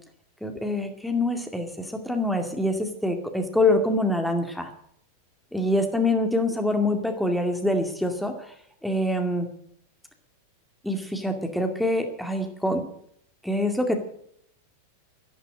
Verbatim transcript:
Creo que, ¿qué nuez es? Es otra nuez y es, este, co es color como naranja. Y es también tiene un sabor muy peculiar y es delicioso. Em, y fíjate, creo que, ay, co ¿qué es lo que